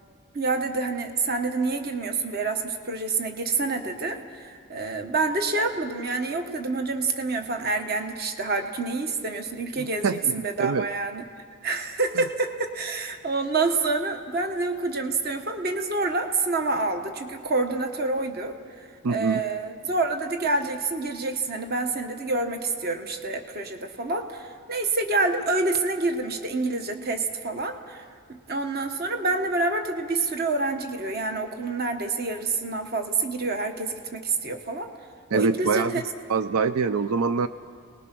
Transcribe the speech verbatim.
Ya dedi hani sen dedi niye girmiyorsun bir Erasmus projesine girsene dedi. Ee, ben de şey yapmadım yani yok dedim hocam istemiyor falan ergenlik işte halbuki neyi istemiyorsun ülke gezeceksin Değil bedava mi? yani. Ondan sonra ben de yok hocam istemiyor falan beni zorla sınava aldı çünkü koordinatör oydu. Hı hı. Ee, zorla dedi geleceksin gireceksin hani ben seni dedi görmek istiyorum işte projede falan. Neyse geldim öylesine girdim işte İngilizce test falan. Ondan sonra benle beraber tabii bir sürü öğrenci giriyor. Yani okulun neredeyse yarısından fazlası giriyor. Herkes gitmek istiyor falan. O Evet, İngilizce bayağı bir test fazlaydı yani o zamanlar.